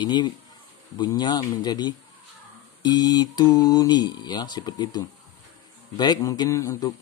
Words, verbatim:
ini bunyinya menjadi itu nih ya, seperti itu. Baik, mungkin untuk